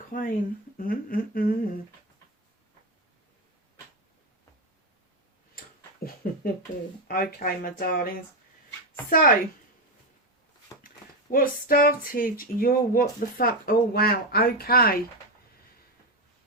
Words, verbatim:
Queen. Mm-mm-mm. Okay, my darlings. So, what started your what the fuck? Oh, wow. Okay.